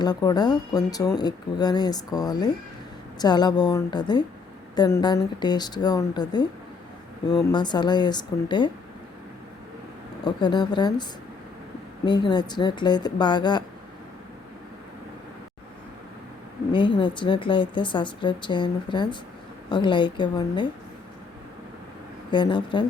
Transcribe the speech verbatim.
అలా కూడా కొంచెం ఎక్కువగానే వేసుకోవాలి. చాలా బాగుంటుంది, తినడానికి టేస్ట్గా ఉంటుంది మసాలా వేసుకుంటే. ఓకేనా ఫ్రెండ్స్, మీకు నచ్చినట్లయితే బాగా మీకు నచ్చినట్లయితే సబ్స్క్రైబ్ చేయండి ఫ్రెండ్స్, ఒక లైక్ ఇవ్వండి. ఓకేనా ఫ్రెండ్స్.